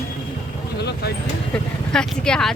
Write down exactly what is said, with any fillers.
আজকে হাত